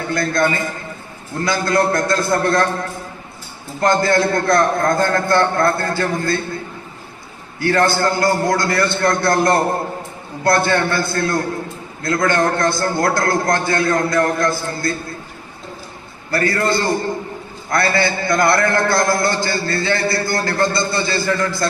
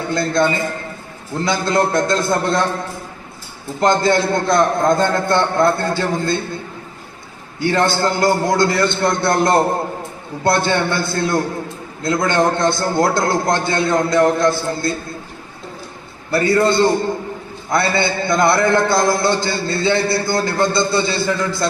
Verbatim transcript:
కానీ ఉన్నంతలో పెద్దల సభగా ఉపాధ్యాయులకు ఒక ప్రాధాన్యత ప్రాతినిధ్యం ఉంది. ఈ రాష్ట్రంలో మూడు నియోజకవర్గాల్లో ఉపాధ్యాయ ఎమ్మెల్సీలు నిలబడే అవకాశం, ఓటర్లు ఉపాధ్యాయులుగా ఉండే అవకాశం ఉంది. మరి ఈరోజు ఆయన తన ఆరేళ్ల కాలంలో నిజాయితీతో నిబద్ధతతో చేసినటువంటి